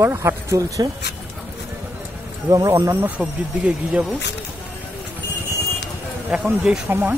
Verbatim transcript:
হাট চলছে, এবার আমরা অন্যান্য সবজির দিকে এগিয়ে যাব। এখন যে সময়